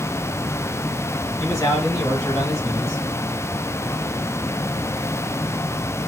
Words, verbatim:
He was out in the orchard on his knees.